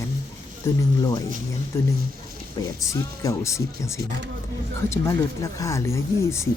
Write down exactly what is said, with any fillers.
ยญตัวหนึ่งร้อยเหรียญตัวหนึ่งแปดสิบเก้าสิบจังซี่นะเขาจะมาลดราคาเหลือยี่สิบ